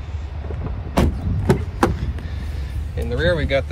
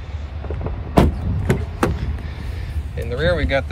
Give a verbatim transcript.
In the rear, we got